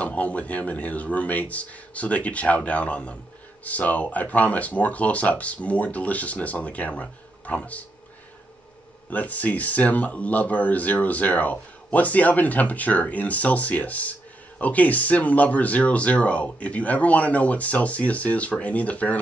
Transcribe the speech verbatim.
home with him and his roommates so they could chow down on them. So I promise, more close-ups, more deliciousness on the camera. Promise. Let's see, Sim Lover zero zero. What's the oven temperature in Celsius? Okay, Sim Lover zero zero. If you ever want to know what Celsius is for any of the Fahrenheit